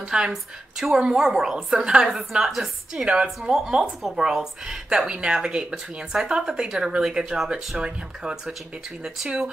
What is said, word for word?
sometimes two or more worlds. Sometimes it's not just, you know, it's mul multiple worlds that we navigate between. So I thought that they did a really good job at showing him code switching between the two.